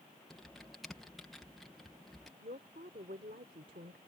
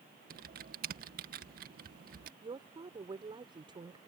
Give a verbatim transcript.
Your father would like you to